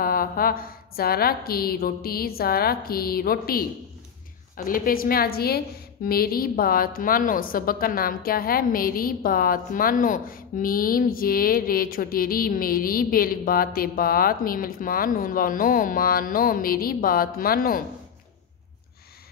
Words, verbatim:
हा, ज़ारा की रोटी, ज़ारा की रोटी। अगले पेज में आ जाइए। मेरी बात मानो, सबक का नाम क्या है? मेरी बात मानो। मीम ये रे छोटी री, मेरी बेलिफ बात ए बात, मीम अलिफ मा नून वाव नो, मानो, मेरी बात मानो।